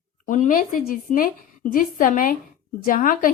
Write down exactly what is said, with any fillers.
उनमें से जिसने जिस समय जहां कहीं